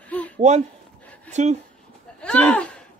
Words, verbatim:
One, two, three.